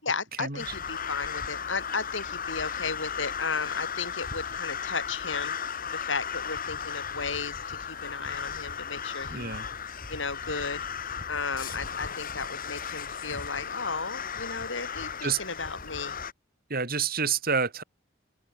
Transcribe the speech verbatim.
Yeah, I I Camera. think he'd be fine with it. I I think he'd be okay with it. Um, I think it would kinda touch him, the fact that we're thinking of ways to keep an eye on him to make sure he's, Yeah. you know, good. Um, I I think that would make him feel like, "Oh, you know, they're they Just thinking about me." yeah, just just uh